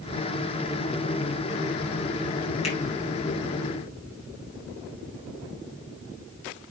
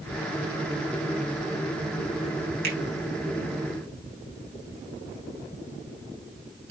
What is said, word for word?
(no speech)